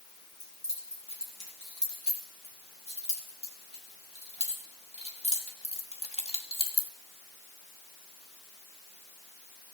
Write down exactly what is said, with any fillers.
(no speech)